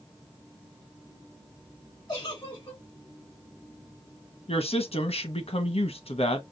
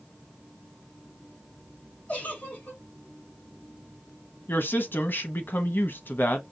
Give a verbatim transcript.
Your system should become used to that